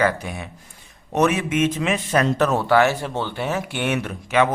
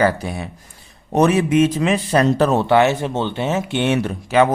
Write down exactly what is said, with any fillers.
कहते हैं। और ये बीच में सेंटर होता है, इसे बोलते हैं केंद्र। क्या